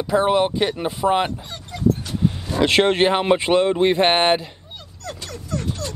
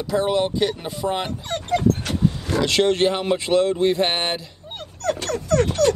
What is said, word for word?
The parallel kit in the front. It shows you how much load we've had.